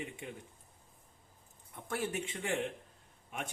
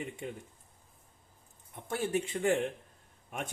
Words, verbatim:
இருக்கிறது. அப்பைய தீட்சிதர்